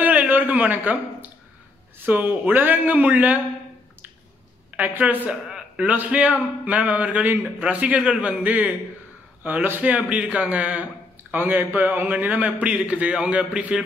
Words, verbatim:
எல்லோருக்கும் வணக்கம். ஸோ உலகெங்கும் உள்ள ஆக்ட்ரஸ் லொஸ்லியா மேம் அவர்களின் ரசிகர்கள் வந்து லொஸ்லியா எப்படி இருக்காங்க, அவங்க இப்போ அவங்க நிலைமை எப்படி இருக்குது, அவங்க எப்படி ஃபீல்